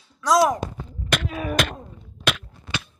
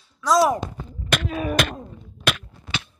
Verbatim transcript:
No!